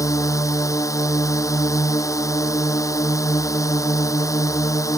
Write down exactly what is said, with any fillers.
(no speech)